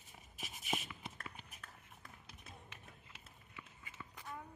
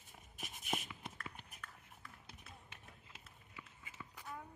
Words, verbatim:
Um,